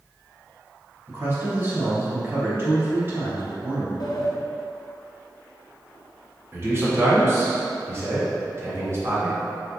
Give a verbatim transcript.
The crust of the snow has been covered two or three times with ornament. "I do sometimes," he said, tapping his pocket.